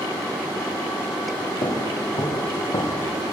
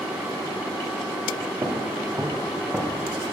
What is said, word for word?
(no speech)